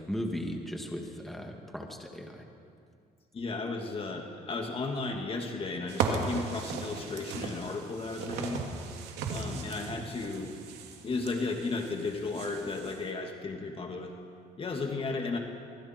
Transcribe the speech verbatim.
movie just with uh, prompts to A I. Yeah, I was uh, I was online yesterday, and I just I came across an illustration in an article that I was reading, um, and I had to. It was like, like you know, like the digital art that like A I is getting pretty popular with. Yeah, I was looking at it, and I,